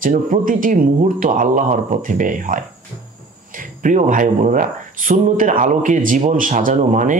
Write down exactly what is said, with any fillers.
যেন প্রতিটি মুহূর্ত আল্লাহর পথে ব্যয় হয়। প্রিয় ভাই বোনেরা, সুন্নতের আলোকে জীবন সাজানো মানে